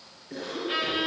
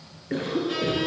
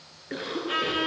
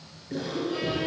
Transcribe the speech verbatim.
(no speech)